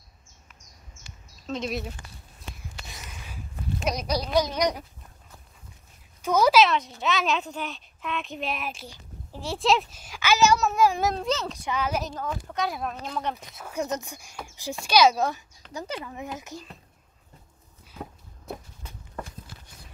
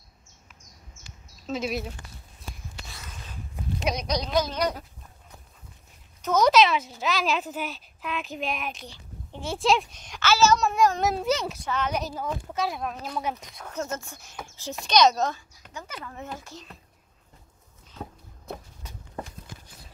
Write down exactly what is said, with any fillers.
Медведев. Tutaj masz żania, tutaj taki wielki. Widzicie? Ale on mam, mam większe, ale no pokażę wam, nie mogę pokazać wszystkiego. Tam też mamy wielki.